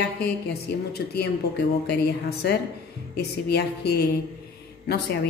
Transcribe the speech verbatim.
viaje que hacía mucho tiempo que vos querías hacer, ese viaje no se había